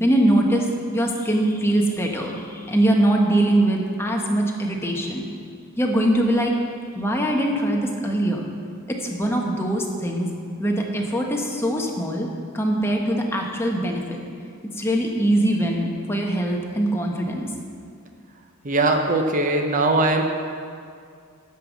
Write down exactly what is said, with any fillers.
When you notice your skin feels better and you're not dealing with as much irritation, you're going to be like, why I didn't try this earlier? It's one of those things where the effort is so small compared to the actual benefit. It's really easy win for your health and confidence. Yeah, okay. Now I'm